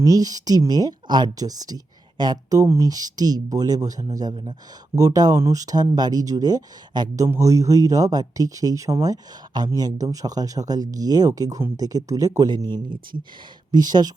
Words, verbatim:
মিষ্টি মেয়ে আর্যশ্রী, এত মিষ্টি বলে বোঝানো যাবে না। গোটা অনুষ্ঠান বাড়ি জুড়ে একদম হই হই রব। আর ঠিক সেই সময় আমি একদম সকাল সকাল গিয়ে ওকে ঘুম থেকে তুলে কোলে নিয়ে নিয়েছি। বিশ্বাস